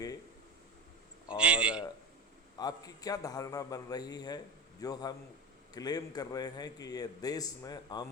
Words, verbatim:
और जी जी। आपकी क्या धारणा बन रही है जो हम क्लेम कर रहे हैं कि ये देश में आम